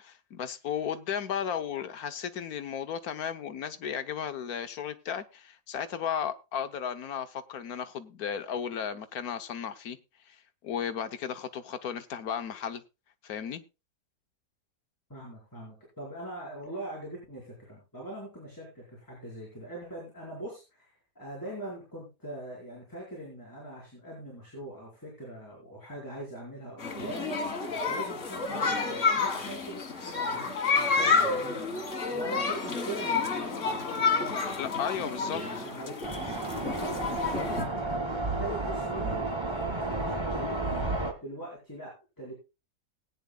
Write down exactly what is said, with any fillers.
بس وقدام بقى لو حسيت ان الموضوع تمام والناس بيعجبها الشغل بتاعي، ساعتها بقى اقدر ان انا افكر ان انا اخد اول مكان اصنع فيه، وبعد كده خطوة بخطوة نفتح بقى المحل. فاهمني؟ فاهمك فاهمك. طب انا والله عجبتني الفكره. طب انا ممكن اشاركك في حاجه زي كده. انا انا بص، آه، دايما كنت آه، يعني فاكر ان انا عشان ابني مشروع او فكره او حاجه عايز اعملها او اطورها، لازم اكون عندي راس مال كبير وانا ممكن اشتري المكان لا، ايوه بالظبط. وحضرتك عارف آه، تالت سنين او اربع سنين دلوقتي، لا تالت